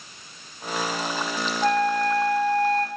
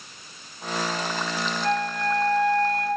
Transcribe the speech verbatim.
(no speech)